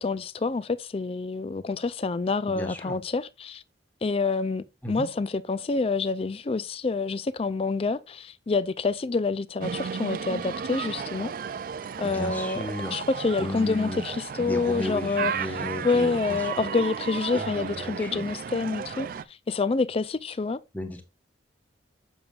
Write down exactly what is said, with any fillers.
dans l'histoire, en fait, c'est au contraire, c'est un art, heu, Bien à part sûr. entière et hem, Mmh moi, mh. ça me fait penser, heu, j'avais vu aussi, heu, je sais qu'en manga, il y a des classiques de la littérature qui ont été adaptés justement. Bien Heu, sûr. je crois qu'il y a Le Comte de Monte Oui, des Cristo, Roméo et genre, heu, Juliette. ouais, heu, Orgueil et préjugés, enfin, il y a des trucs de Jane Austen et tout et c'est vraiment des classiques, tu vois? Mais